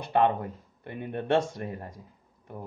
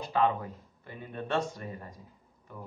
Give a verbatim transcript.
Star હોય તો એની અંદર દસ રહેલા છે. તો